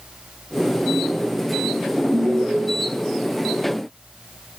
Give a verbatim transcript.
(no speech)